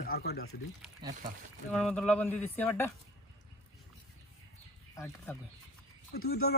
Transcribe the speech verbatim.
আর কয়টা আছে দি একটা এর মত লবণ দিয়ে দিচ্ছি আমারটা আর কি থাকবে তুই